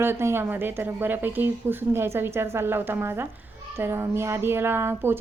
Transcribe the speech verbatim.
कळत नाही यामध्ये, तर बऱ्यापैकी पुसून घ्यायचा विचार चालला होता माझा. तर मी आधी याला पोच